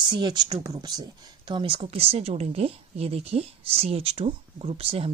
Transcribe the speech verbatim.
C H two group से। तो हम इसको किससे जोड़ेंगे, ये देखिए सी एच टू ग्रुप से हम